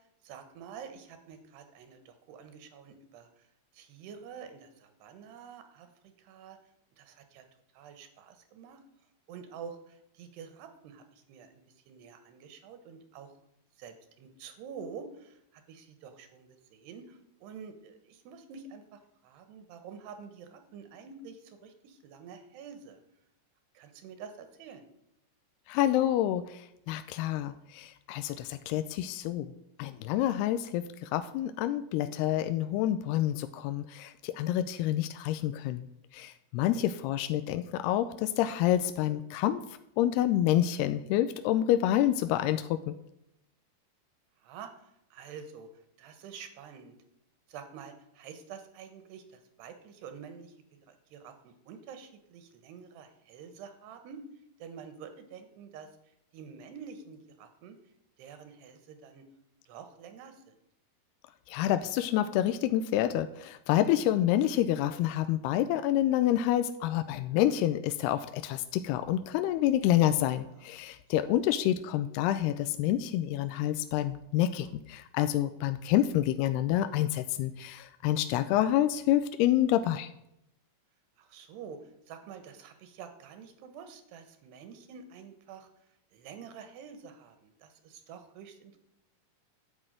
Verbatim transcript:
Sag mal, ich habe mir gerade eine Doku angeschaut über Tiere in der Savanne, Afrika. Und das hat ja total Spaß gemacht. Und auch die Giraffen habe ich mir ein bisschen näher angeschaut und auch selbst im Zoo habe ich sie doch schon gesehen. Und äh, ich muss mich einfach fragen, warum haben Giraffen eigentlich so richtig lange Hälse? Kannst du mir das erzählen? Hallo. Na klar. Also das erklärt sich so. Ein langer Hals hilft Giraffen an Blätter in hohen Bäumen zu kommen, die andere Tiere nicht erreichen können. Manche Forschende denken auch, dass der Hals beim Kampf unter Männchen hilft, um Rivalen zu beeindrucken. Ah, also, das ist spannend. Sag mal, heißt das eigentlich, dass weibliche und männliche Gira- Giraffen unterschiedlich längere Hälse haben? Denn man würde denken, dass die männlichen Giraffen, deren Hälse dann doch länger sind. Ja, da bist du schon auf der richtigen Fährte. Weibliche und männliche Giraffen haben beide einen langen Hals, aber beim Männchen ist er oft etwas dicker und kann ein wenig länger sein. Aha, Der Unterschied kommt daher, dass Männchen ihren Hals beim Necking, also beim Kämpfen gegeneinander, einsetzen. Ein stärkerer Hals hilft ihnen dabei. ach so, sag mal, das habe ich ja gar nicht gewusst, dass Männchen einfach längere Hälse haben. Das ist doch höchst interessant.